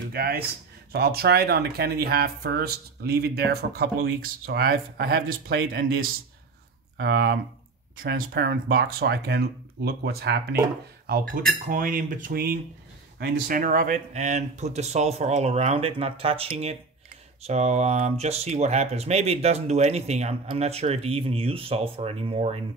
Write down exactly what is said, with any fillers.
you guys. So I'll try it on the Kennedy half first, leave it there for a couple of weeks. So I've I have this plate and this um, transparent box so I can look what's happening. I'll put the coin in between, in the center of it, and put the sulfur all around it, not touching it. So um, just see what happens. Maybe it doesn't do anything. I'm, I'm not sure if they even use sulfur anymore in